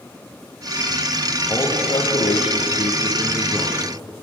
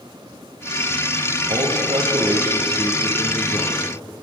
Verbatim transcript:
All calculations cease within the zone.